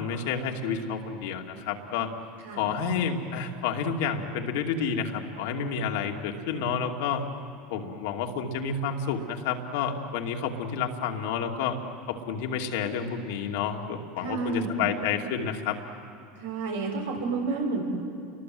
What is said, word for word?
ไม่ใช่แค่ชีวิตเขาคนเดียวนะครับก็ขอค่ะให้อะขอให้ทุกอย่างเป็นไปด้วยด้วยดีนะครับขอให้ไม่มีอะไรเกิดขึ้นเนาะแล้วก็ผมหวังว่าคุณจะมีความสุขนะครับก็วันนี้ขอบคุณที่รับฟังเนาะแล้วก็ขอบคุณที่มาแชร์เรื่องพวกนี้เนาะหหวังค่ว่าคุณจะสบายะใจขึ้นนะครับค่ะยังไงต้องขอบคุณมากๆเหมือน